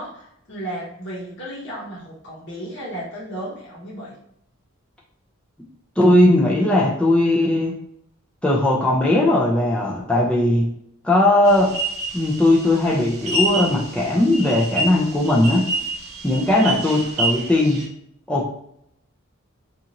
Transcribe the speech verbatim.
là vì có lý do mà hồi còn bé hay là tới lớn thì ông mới bị? Tôi nghĩ là tôi từ hồi còn bé rồi bà ạ. Tại vì có tôi tôi hay bị kiểu mặc cảm về khả năng của mình á, những cái mà tôi tự tin. Ồ,